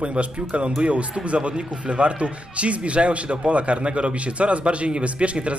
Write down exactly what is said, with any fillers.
ponieważ piłka ląduje u stóp zawodników Lewartu. Ci zbliżają się do pola karnego, robi się coraz bardziej niebezpiecznie. Teraz